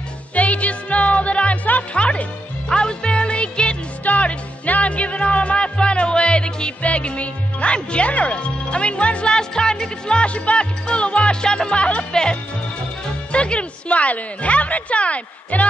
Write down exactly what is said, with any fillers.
They just know that I'm soft-hearted. I was barely getting started. Now I'm giving all of my fun away. They keep begging me, and I'm generous. I mean, when's the last time you could slosh a bucket full of wash on a mile of fence? Look at him smiling and having a time. And